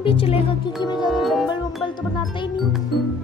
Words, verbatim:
भी चलेगा क्योंकि मैं ज़्यादा डम्बल वम्बल तो बनाता ही नहीं।